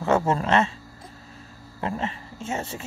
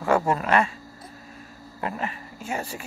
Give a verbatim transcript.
Apa pun ah? Pun ah? Ya, sige.